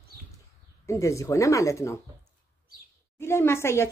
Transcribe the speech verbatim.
እንደዚህ ሆነ ማለት ነው። እዚህ ላይ ማሳያችሁ